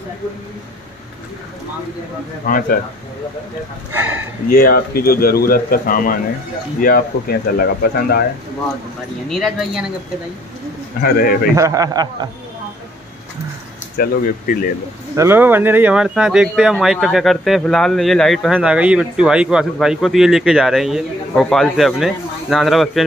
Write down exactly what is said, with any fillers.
हाँ सर, ये आपकी जो ज़रूरत का सामान है, ये आपको कैसा लगा, पसंद आया? बहुत बढ़िया। नीरज भैया ने गिफ्ट दिया। अरे भैया चलो गिफ्ट ही ले लो। चलो बने रही हमारे साथ, देखते हैं माइक का क्या करते हैं। फिलहाल ये लाइट पसंद आ गई बिट्टू भाई को, आशीष भाई को, तो ये लेके जा रहे हैं ये भोपाल से अपने नांदरा बस स्टैंड।